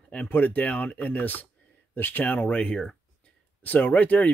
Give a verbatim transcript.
and put it down in this, this channel right here. So right there, you